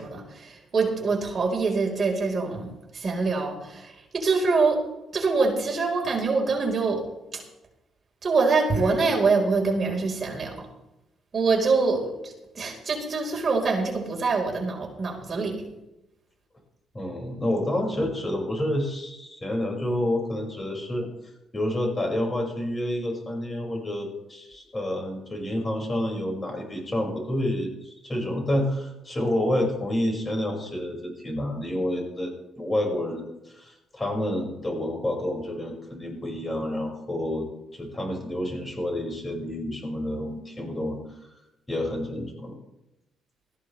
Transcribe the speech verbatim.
的。我我逃避这这这种闲聊，就是就是我其实我感觉我根本就就我在国内我也不会跟别人去闲聊，我就就就就是我感觉这个不在我的脑脑子里。嗯，那我刚刚其实指的不是闲聊，就我可能指的是，比如说打电话去约一个餐厅，或者呃，就银行上有哪一笔账不对这种。但其实我我也同意，闲聊其实是挺难的，因为那外国人他们的文化跟我们这边肯定不一样，然后就他们流行说的一些俚语什么的，我们听不懂，也很正常。